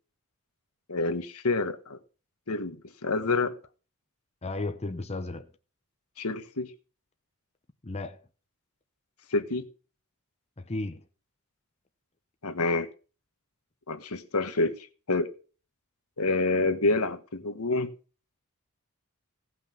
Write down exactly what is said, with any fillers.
الفرقة تلبس أزرق. ايوه بتلبس ازرق. تشيلسي. لا. سيتي. اكيد. تمام. مانشستر سيتي حلو. آه بيلعب في الهجوم.